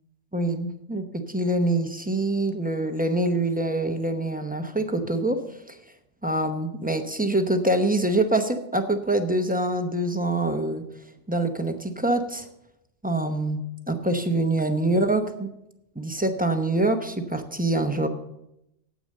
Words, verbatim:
Oui, le petit, il est né ici. Le, l'aîné, lui, il est, il est né en Afrique, au Togo. Euh, mais si je totalise, j'ai passé à peu près deux ans, deux ans euh, dans le Connecticut. Euh, Après, je suis venue à New York. Dix-sept ans à New York. Je suis partie en Georgie.